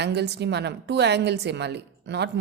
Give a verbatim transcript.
యాంగిల్స్ని మనం టూ యాంగిల్సే మళ్ళీ నాట్